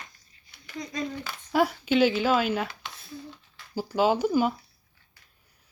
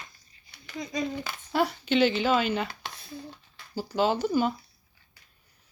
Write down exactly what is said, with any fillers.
Evet. Hah, güle güle oyna. Mutlu oldun mu?